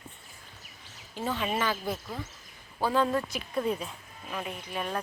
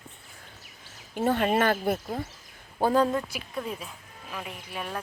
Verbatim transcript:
ಇನ್ನೂ ಹಣ್ಣಾಗಬೇಕು. ಒಂದೊಂದು ಚಿಕ್ಕದಿದೆ ನೋಡಿ, ಇಲ್ಲೆಲ್ಲ